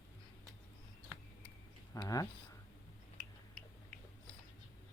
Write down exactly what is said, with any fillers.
Hah?